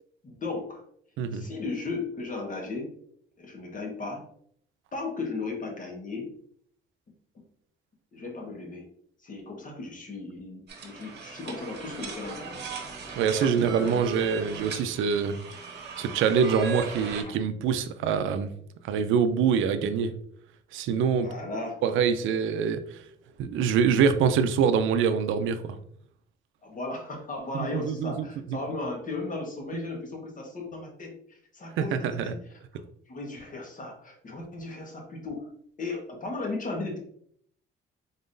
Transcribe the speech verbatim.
Donc, si Mhm. le jeu que j'ai engagé, je ne gagne pas, tant que je n'aurai pas gagné, je ne vais pas me lever. C'est comme ça que je suis, je, je suis comme ça dans tout ce que je fais dans la vie. Ouais, assez généralement, j'ai j'ai aussi ce, ce challenge en moi qui, qui me pousse à arriver au bout et à gagner. Sinon, Voilà, pareil, c'est, je vais, je vais y repenser le soir dans mon lit avant de dormir, quoi. voilà, voilà, il y a aussi ça. Ça va me hanter. Même dans le sommeil, j'ai l'impression que ça saute dans ma tête. Ça court dans ma tête. J'aurais dû faire ça. J'aurais dû faire ça plus tôt. Et pendant la nuit, tu as envie de